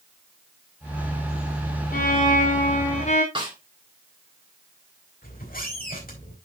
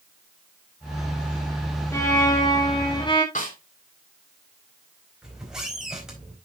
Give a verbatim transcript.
(no speech)